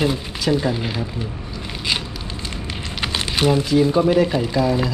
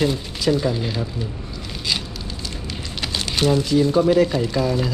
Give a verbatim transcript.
เช่นเช่นกันนะครับงานจีนก็ไม่ได้ไก่กานะ